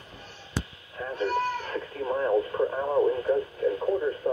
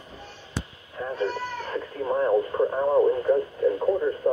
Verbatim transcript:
Hazard, sixty miles per hour in gusts and quarter